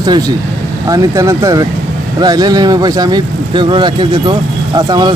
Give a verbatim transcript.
दिवशी आणि त्यानंतर राहिलेले पैसे आम्ही फेब्रुवारी अखेर देतो असं आम्हाला